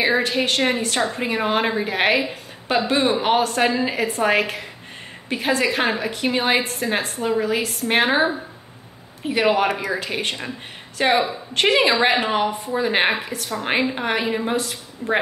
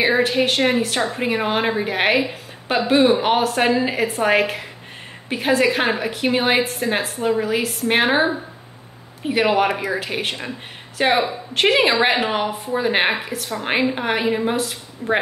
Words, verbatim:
irritation, you start putting it on every day, but boom, all of a sudden it's like, because it kind of accumulates in that slow release manner, you get a lot of irritation. So choosing a retinol for the neck is fine. Uh, you know, most retinol